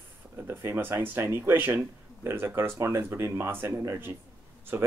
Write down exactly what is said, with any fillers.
the famous Einstein equation, there is a correspondence between mass and energy. So